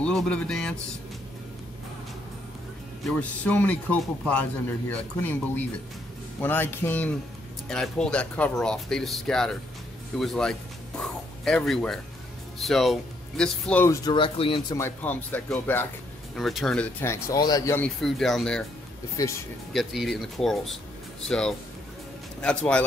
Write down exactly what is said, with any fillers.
A little bit of a dance. There were so many copepods under here, I couldn't even believe it. When I came and I pulled that cover off, they just scattered. It was like whew, everywhere. So this flows directly into my pumps that go back and return to the tank. So all that yummy food down there, the fish get to eat it in the corals. So that's why I like